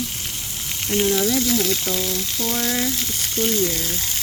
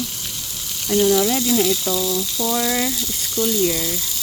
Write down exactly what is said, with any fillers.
ano na, ready na ito for school year.